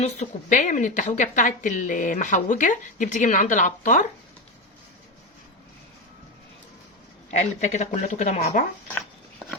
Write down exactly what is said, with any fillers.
نص كوبايه من التحويجه بتاعه المحوجه دي، بتيجي من عند العطار. اقلب ده كده كلته كده مع بعض.